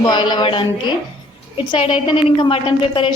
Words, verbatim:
Boil అవ్వడానికి. ఇటు side అయితే నేను ఇంకా మటన్ ప్రిపరేషన్